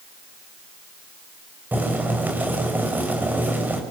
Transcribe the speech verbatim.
(no speech)